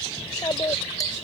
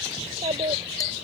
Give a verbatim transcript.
Sabi.